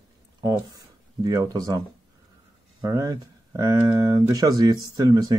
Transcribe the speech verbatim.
of the AutoZone. Alright, and the chassis, it's still missing